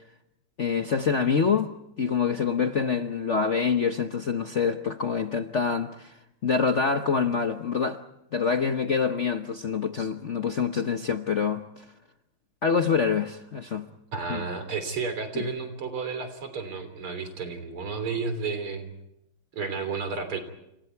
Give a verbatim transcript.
eh, se hacen amigos y como que se convierten en los Avengers, entonces no sé, después como que intentan derrotar como al malo. En verdad, de verdad que me quedé dormido, entonces no puse, no puse mucha atención, pero algo de superhéroes, eso. Ah, eh, sí, acá estoy viendo un poco de las fotos, no, no he visto ninguno de ellos de en alguna otra peli.